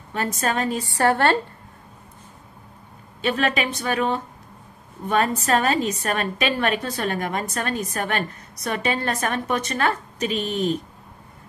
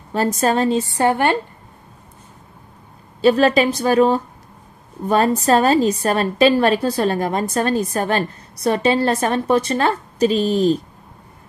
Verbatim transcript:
one seven is seven. எவ்வளவு times வரும்? one seven is seven. ten வரைக்கும் சொல்லுங்க. one seven is seven. So ten ல seven போச்சுனா three.